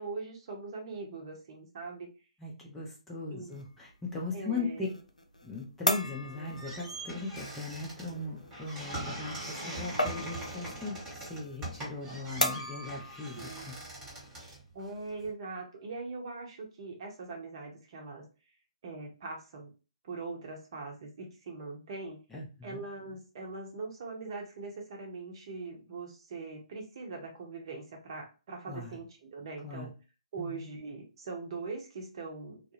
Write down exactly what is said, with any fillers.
hoje somos amigos, assim, sabe. Ai, que En gostoso. Então você é. mantém três amizades, é bastante até, né, para um para um lugar que você voltou já faz tempo que se retirou de lá, né, do lugar físico. É, exato. E aí eu acho que essas amizades que elas, eh, passam por outras fases e que se mantêm, Aham. elas elas não são amizades que necessariamente você precisa da convivência pra pra fazer Claro, sentido, né. Então, claro. Uhum. hoje são dois que estão